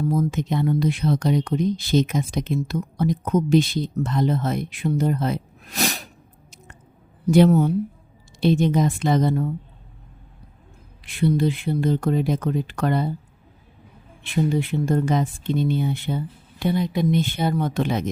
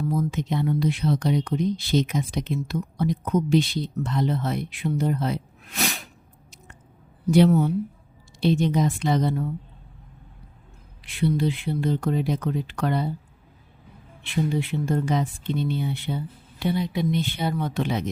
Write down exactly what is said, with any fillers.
মন থেকে আনন্দ সহকারে করি সেই কাজটা কিন্তু অনেক খুব বেশি ভালো হয়, সুন্দর হয়। যেমন এই যে গাছ লাগানো, সুন্দর সুন্দর করে ডেকোরেট করা, সুন্দর সুন্দর গাছ কিনে নিয়ে আসা, এটা না একটা নেশার মতো লাগে।